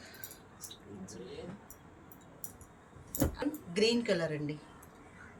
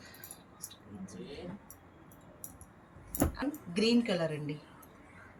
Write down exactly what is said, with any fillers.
Green colour అండి.